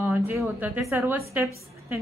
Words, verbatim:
जे होतं ते सर्व स्टेप्स